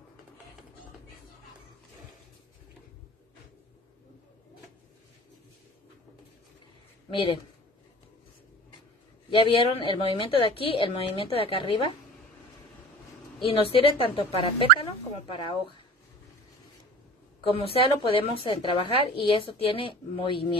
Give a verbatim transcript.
Miren, ya vieron el movimiento de aquí, el movimiento de acá arriba. Y nos sirve tanto para pétalo como para hoja. Como sea lo podemos trabajar y eso tiene movimiento.